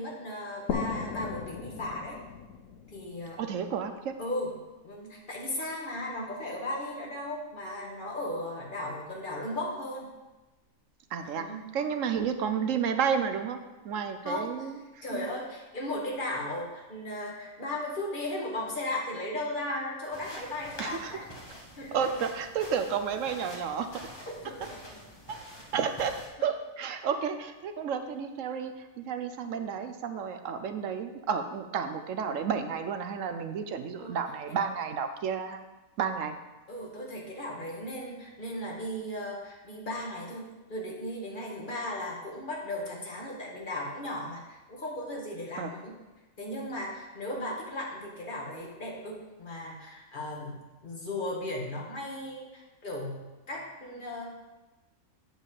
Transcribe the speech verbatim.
mất ờ, ba ba bốn tiếng đi phà đấy. Thì ờ, Ồ thế cơ á, khiếp. ừ, ừ, tại vì xa mà nó có phải ở Bali nữa đâu, mà nó ở đảo gần đảo Lombok hơn. À thế à? Thế nhưng mà hình như có đi máy bay mà đúng không? Ngoài Không, cái trời ơi, cái một cái đảo ừ, ba mươi phút đi hết một vòng xe đạp thì lấy đâu ra chỗ đặt máy bay cho bạn. Ơ, tôi tưởng có máy bay nhỏ nhỏ. Ok, thế cũng được, thế đi ferry, đi ferry sang bên đấy, xong rồi ở bên đấy, ở cả một cái đảo đấy bảy ngày luôn à? Hay là mình di chuyển ví dụ đảo này ba ngày, đảo kia ba ngày? Ừ, tôi thấy cái đảo đấy nên nên là đi ờ, đi ba ngày thôi, rồi đến đi đến ngày thứ ba là cũng bắt đầu chán chán rồi, tại vì đảo cũng nhỏ mà cũng không có việc gì để Ờ, làm nữa. Thế nhưng mà nếu mà bà thích lặn thì cái đảo đấy đẹp cực mà. ờ, Rùa biển nó ngay kiểu cách ờ,